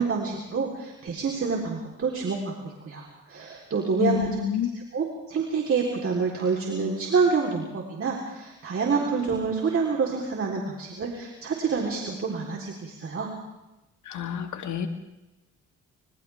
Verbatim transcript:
방식으로 대신 쓰는 방법도 주목받고 있고요. 또 농약을 적게 음. 쓰고 생태계에 부담을 덜 주는 친환경 농법이나 다양한 품종을 소량으로 생산하는 방식을 찾으려는 시도도 많아지고 있어요. 아, 그래.